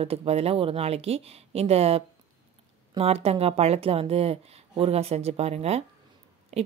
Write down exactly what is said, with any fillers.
அதுக்கு பதிலாக ஒரு நாளைக்கு இந்த நார்த்தங்காய் பழத்தில் வந்து ஊறுகாய் செஞ்சு பாருங்கள்.